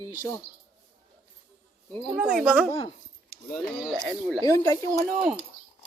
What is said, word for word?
Piso. Wala na iba? Wala na. Yun, kahit yung ano.